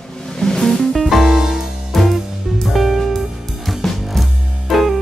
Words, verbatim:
(no speech)